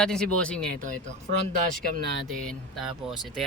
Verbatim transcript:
natin si bossing nito, ito front dashcam natin, tapos ito